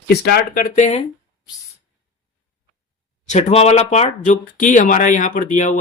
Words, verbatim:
start करते हैं छठवां वाला पार्ट जो कि हमारा यहाँ पर दिया हुआ